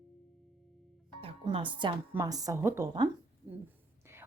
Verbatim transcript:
Так, у нас ця маса готова.